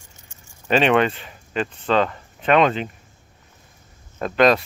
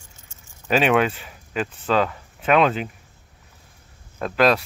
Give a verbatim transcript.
Anyways, it's uh, challenging at best.